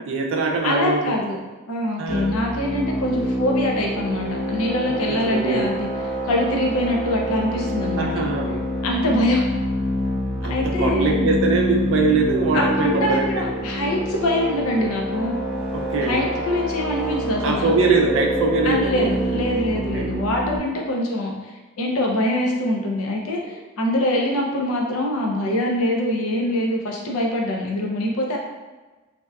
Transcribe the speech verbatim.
ఈత అలా రాకపో కాదు. ఆ! ఆ! ఓకే. నాకేంటంటే కొంచెం ఫోబియా టైప్ అన్నమాట. ఓకే. నీళ్ళలోకెళ్ళాలంటే ఫోబియా. అది కళ్ళు తిరిగిపోయినట్టు అట్లా అనిపిస్తుందన్నమాట. అంత భయం. అంత అయితే కొండలెక్కేస్తేనే మీకు భయం లేదు. ఆ వాటర్ కొండలెక్కడం భయపడతారంటే హైట్స్ భయం ఉండదండి నాకు. ఓకే. హైట్స్ గురించి ఏమి ఆ అనిపించదసల. ఫోబియా లేదు. హైట్ ఫోబియా లేదు అది మీకు. లేదు. లేదు, లేదు, ఓకే. లేదు. వాటర్ అంటే కొంచెం ఏంటో భయమేస్తూ ఉంటుంది. అయితే అందులో ఎళ్ళినప్పుడు మాత్రం ఆ భయం లేదు, ఏం లేదు. ఫస్ట్ భయపడ్డాను. ఇందులో మునిగిపోతే